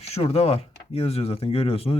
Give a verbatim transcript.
Şurada var. Yazıyor zaten, görüyorsunuz.